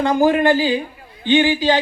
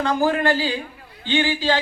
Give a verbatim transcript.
ನಮ್ಮೂರಿನಲ್ಲಿ ಈ ರೀತಿಯಾಗಿ